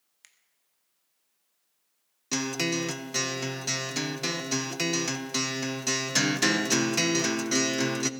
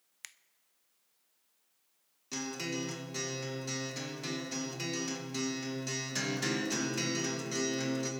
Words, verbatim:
(no speech)